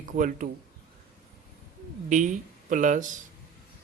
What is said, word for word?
equal to d plus